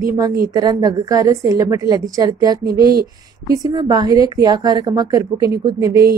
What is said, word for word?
දී මං ඊතරම් දගකාර සෙල්ලමට ලැබි චරිතයක් නෙවෙයි. කිසිම බාහිර ක්‍රියාකාරකමක් කරපු කෙනෙකුත් නෙවෙයි.